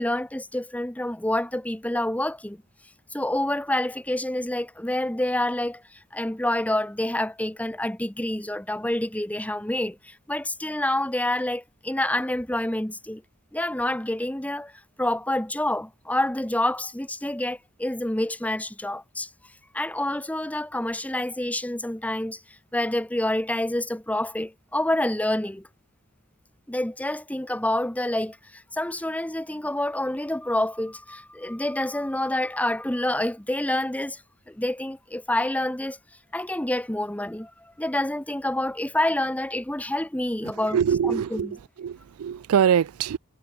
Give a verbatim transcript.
learnt is different from what the people are working. So overqualification is like where they are like employed, or they have taken a degrees or double degree they have made, but still now they are like in an unemployment state. They are not getting the proper job, or the jobs which they get is mismatched jobs. And also the commercialization sometimes, where they prioritizes the profit over a learning. They just think about the like, some students they think about only the profits. They doesn't know that uh, to learn, if they learn this, they think if I learn this I can get more money. They doesn't think about if I learn that it would help me about some things. Correct.